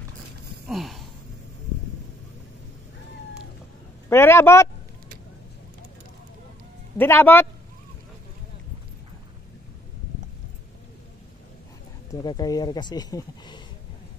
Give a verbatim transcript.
Kuya, abot! Di na abot! Ito nakakayar kasi.